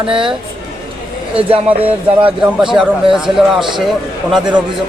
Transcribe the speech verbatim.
মানে এই যে আমাদের যারা গ্রামবাসী আরো মেয়ে ছেলেরা আসছে ওনাদের অভিযোগ